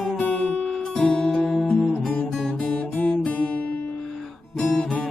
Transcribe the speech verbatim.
(no speech)